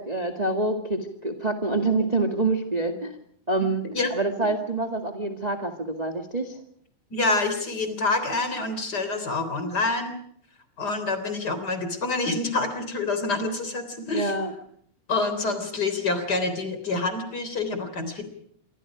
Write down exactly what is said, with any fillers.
äh, Tarot-Kit packen und dann nicht damit rumspielen. Ähm, ja. Aber das heißt, du machst das auch jeden Tag, hast du gesagt, richtig? Ja, ich ziehe jeden Tag eine und stelle das auch online. Und da bin ich auch mal gezwungen, jeden Tag mich damit auseinanderzusetzen. Ja. Und sonst lese ich auch gerne die, die Handbücher. Ich habe auch ganz viele